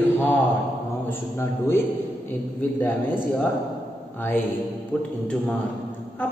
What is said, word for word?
hard. No, we should not do it. It will damage your eye. Put into mark.